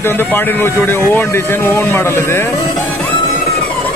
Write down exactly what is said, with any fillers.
ಇದೊಂದು ಪಾಂಡಿನ ಜೋಡಿ own design own ಮಾಡಲ್ ಇದೆ.